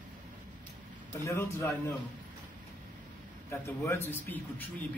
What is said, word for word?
But little did I know that the words we speak would truly be